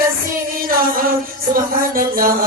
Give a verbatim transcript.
Subhanallah.